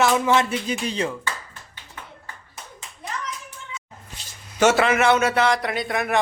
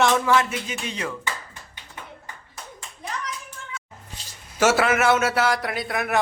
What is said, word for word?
Round માં હાર્દિક જીતી ગયો. તો ત્રણ રાઉન્ડ હતા, ત્રણે ત્રણ રાઉન્ડ